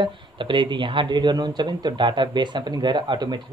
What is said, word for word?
तपाईले यदि यहाँ डिलिट गर्नुहुन्छ भने त्यो डाटाबेसमा पनि गएर अटोमेटिक